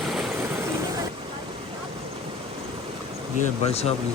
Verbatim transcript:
ये भाई साहब